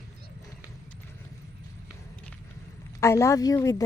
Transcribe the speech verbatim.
I love you with the